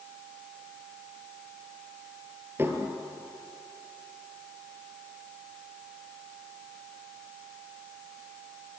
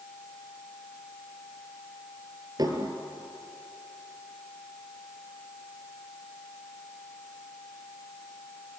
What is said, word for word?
(no speech)